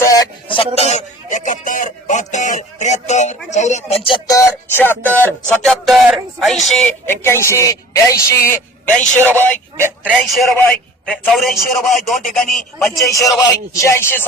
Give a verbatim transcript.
सहासष्ट सत्तर एकाहत्तर बहात्तर त्र्याहत्तर चौदा पंच्याहत्तर शहात्तर सत्याहत्तर ऐंशी एक्क्याऐंशी ब्याऐंशी ब्याऐंशी रुपये त्र्याऐंशी रुपये चौऱ्याऐंशी रुपये दोन ठिकाणी पंच्याऐंशी रुपये शहाऐंशी